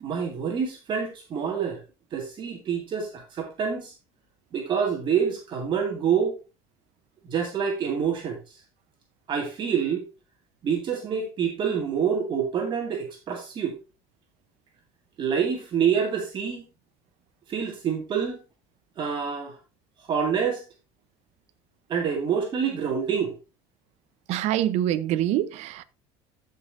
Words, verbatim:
My worries felt smaller. The sea teaches acceptance because waves come and go just like emotions. I feel beaches make people more open and expressive. Life near the sea feels simple, uh, honest, and emotionally grounding. I do agree.